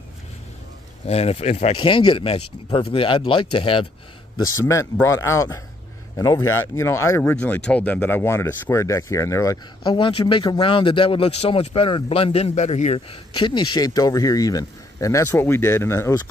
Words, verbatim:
And if, if I can get it matched perfectly, I'd like to have the cement brought out and over here. I, you know, I originally told them that I wanted a square deck here, and they're like, oh, why don't you make a rounded? That would look so much better and blend in better here. Kidney shaped over here even. And that's what we did, and it was